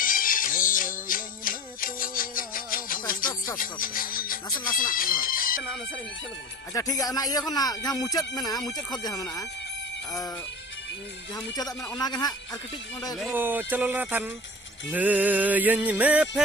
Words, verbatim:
stop stop stop नासे नासे ना ना सर अच्छा ठीक है ना ये को ना जहां मुचाद में ना मुचाद खत जहां में ना जहां मुचाद में ओना गे ना आर कटिज चलो ना थान लयन में